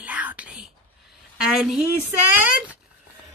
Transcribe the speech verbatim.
loudly. And he said,